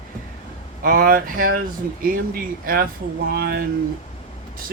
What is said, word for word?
Uh, it has an A M D Athlon